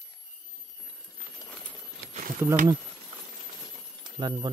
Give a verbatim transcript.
Tublang nang lan